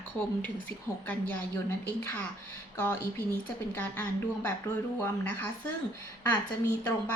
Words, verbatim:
คมถึงสิบหกกันยายนนั่นเองค่ะก็ อี พี นี้จะเป็นการอ่านดวงแบบโดยรวมนะคะซึ่งอาจจะมีตรง